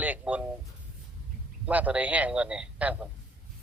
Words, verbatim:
เลขบนมาตัวใดแห้งก่อนนี่ท่านคน